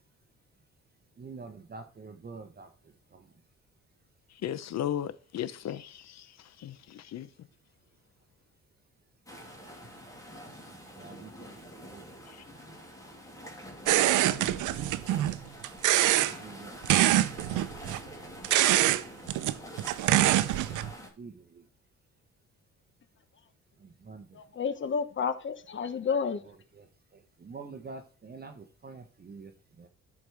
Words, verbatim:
You know, the doctor above doctors. Come on. Yes, Lord. Yes, sir. Thank you, Jesus. Praise the Lord, prophet. How you doing? Woman of God, and I was praying for you yesterday.